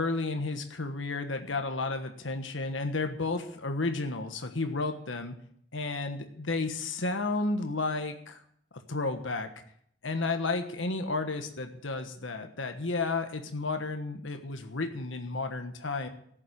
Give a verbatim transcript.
early in his career that got a lot of attention, and they're both originals, so he wrote them, and they sound like a throwback. And I like any artist that does that, that, yeah, it's modern, it was written in modern time,